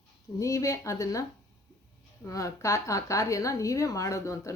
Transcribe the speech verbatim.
ನೀವೇ ಅದನ್ನು ಕಾ ಆ ಕಾರ್ಯನ ನೀವೇ ಮಾಡೋದು ಅಂತ